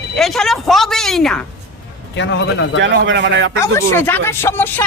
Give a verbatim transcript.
এখানে হবেই না। কেন হবে না? কেন হবে না মানে আপনাদের অবশ্যই জায়গার সমস্যা